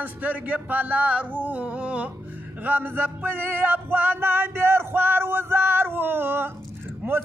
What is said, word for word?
سترګې پلار وو غمزه پلي افغانان ډېر خوار وزار وو